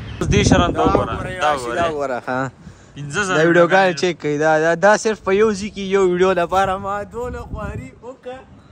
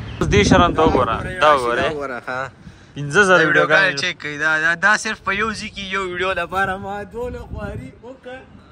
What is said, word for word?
دې شران دا وګوره دا وګوره ها پنځه زره ویډیو کال چیک کړئ دا دا صرف په یو ځکه یو ویډیو د لپاره ما دونه خواري وکړه